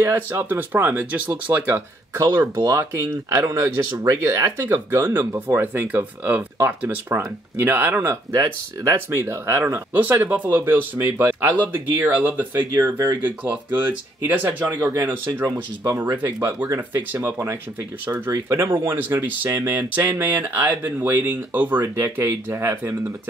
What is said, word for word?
Yeah, it's Optimus Prime. It just looks like a color blocking, I don't know, just a regular, I think of Gundam before I think of, of Optimus Prime. You know, I don't know. That's that's me, though. I don't know. Looks like the Buffalo Bills to me, but I love the gear. I love the figure. Very good cloth goods. He does have Johnny Gargano syndrome, which is bummerific, but we're going to fix him up on action figure surgery. But number one is going to be Sandman. Sandman, I've been waiting over a decade to have him in the Mattel